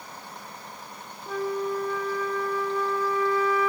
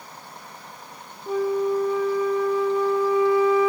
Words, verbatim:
(no speech)